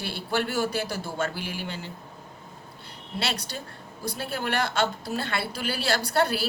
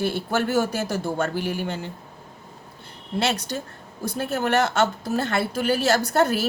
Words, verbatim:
ये इक्वल भी होते हैं तो दो बार भी ले ली मैंने। नेक्स्ट उसने क्या बोला, अब तुमने हाइट तो ले ली, अब इसका रेंज